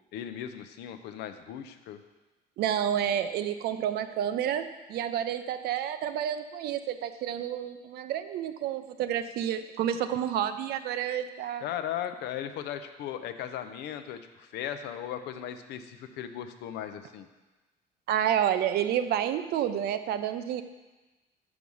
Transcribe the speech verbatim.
Ele mesmo assim, uma coisa mais rústica. Não, é, ele comprou uma câmera e agora ele tá até trabalhando com isso. Ele tá tirando uma graninha com fotografia. Começou como hobby e agora ele tá. Caraca, aí ele falou, ah, tipo, é casamento, é tipo festa, ou é uma coisa mais específica que ele gostou mais assim. Ai, olha, ele vai em tudo, né? Tá dando dinheiro